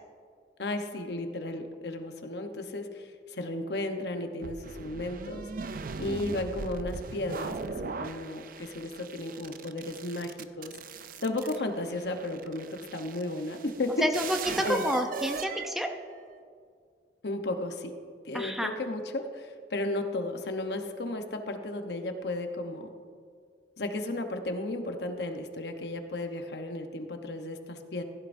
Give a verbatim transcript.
Ay, sí, literal, hermoso, ¿no? Entonces se reencuentran y tienen sus momentos y van como a unas piedras que son como, que según esto tienen como poderes mágicos. Está un poco fantasiosa, pero prometo que está muy buena. O sea, es un poquito como ciencia ficción. Un poco, sí. Tiene, creo Ajá. que mucho, pero no todo. O sea, nomás es como esta parte donde ella puede como... O sea, que es una parte muy importante de la historia que ella puede viajar en el tiempo a través de estas piedras.